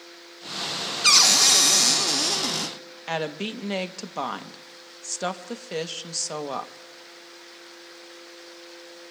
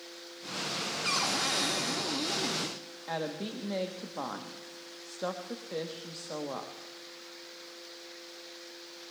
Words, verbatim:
Add a beaten egg to bind. Stuff the fish and sew up.